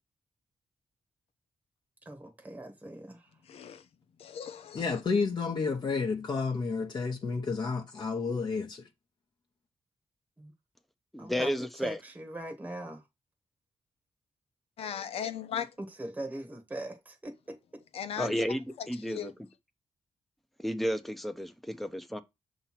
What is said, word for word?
Oh, okay, Isaiah. Yeah, please don't be afraid to call me or text me because I I will answer. I'm that is a fact. Text you right now. Yeah, and like he said, that is a fact. And I oh yeah, he he does. You. He does picks up his pick up his phone.